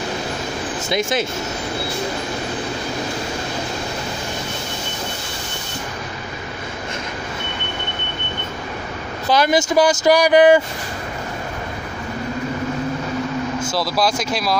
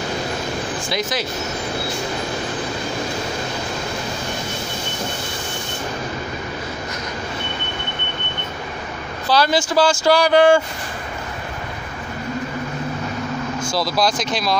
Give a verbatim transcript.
Stay safe. Bye, Mister Bus Driver. So the bus that came off